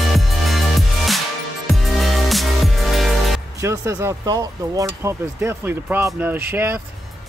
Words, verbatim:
Just as I thought, the water pump is definitely the problem. Now the shaft